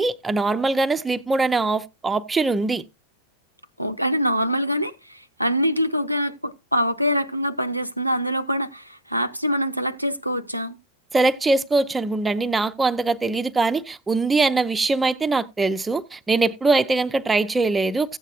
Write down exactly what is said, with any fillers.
నార్మల్‌గానే sleep mode అనే of option ఉంది. ఓకే. అంటే నార్మల్‌గానే అన్నిట్లికి ఒకే రక ఒకే రకంగా పనిచేస్తుందా? అందులో కూడా యాప్స్‌ని మనం సెలెక్ట్ చేసుకోవచ్చా? సెలెక్ట్ చేసుకోవచ్చనుకుంటండి. నాకు అంతగా తెలీదు కానీ, ఉంది అన్న విషయం అయితే నాకు తెలుసు. నేనెప్పుడూ అయితే గనక ట్రై చేయలేదు.